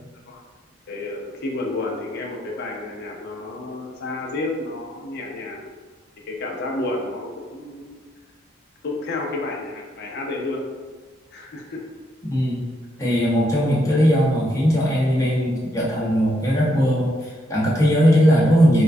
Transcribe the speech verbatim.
Thì khi buồn buồn thì nghe một cái bài nhạc nó da diết, nó nhẹ nhàng, thì cái cảm giác buồn nó cũng cũng theo cái bài nhạc, bài hát đấy luôn. Ừ. Thì một trong những cái lý do mà khiến cho em em trở thành một cái rapper đẳng cấp thế giới đó chính là rất là nhiều